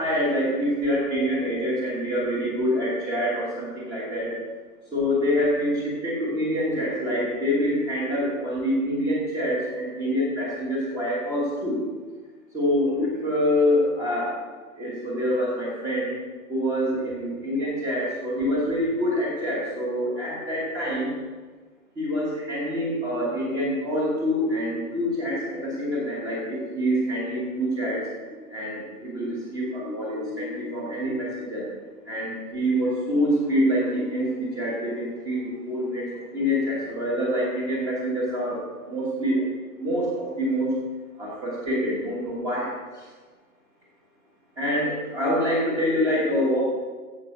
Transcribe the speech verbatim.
And like if they are trained agents and they are very good at jet or something like that, so they have been shifted to Indian jets. Like they will handle only Indian jets and Indian passengers via calls too. So if uh, uh, eh, so there was my friend who was in Indian jet, so he was very good at jet. So at that time he was handling uh, Indian call two and two chats at a single time. Like if he is handling two chats and he will receive a call instantly from any passenger, and he was so speed, like he ends the chat within three to four minutes of Indian chat. So whether like Indian passengers are mostly most of the most are frustrated, don't know why. And I would like to tell you like uh,